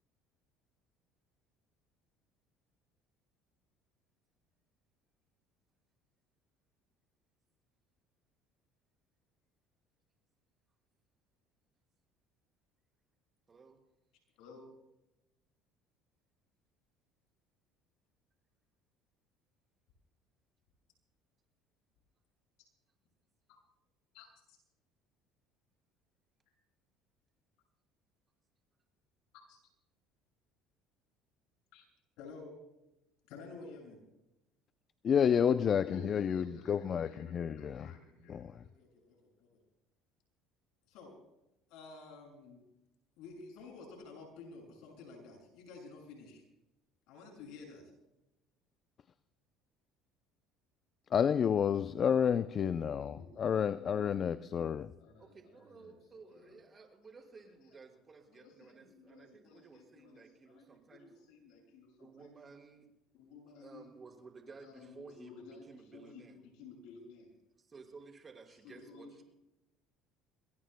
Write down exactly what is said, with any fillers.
Hello? Hello? Hello? Can anyone hear me? Yeah, yeah, O J, I can hear you. Governor, I can hear you there. Oh. So, um, we someone was talking about prenup or something like that. You guys did not finish. I wanted to hear that. I think it was R N K now. R N X, sorry. Okay, no, no. So uh, yeah, we're just saying there's important to get to know, and, and I think O J was saying, like, you know, sometimes the woman um, was with the guy before he even became a billionaire. So it's only fair that she gets what she